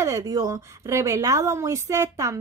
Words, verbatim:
de Dios revelado a Moisés también